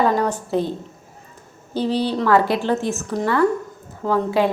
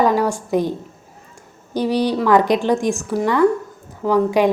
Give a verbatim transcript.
అలానే వస్తాయి. ఇవి మార్కెట్లో తీసుకున్న వంకాయలు